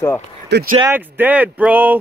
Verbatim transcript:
The Jags dead, bro.